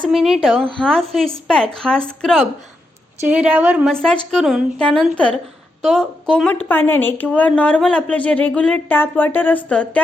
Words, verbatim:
पाच मिनिटं हा फेस पॅक हा स्क्रब चेहऱ्यावर मसाज करून त्यानंतर तो कोमट पाण्याने किंवा नॉर्मल आपलं जे रेग्युलर टॅप वॉटर असतं त्या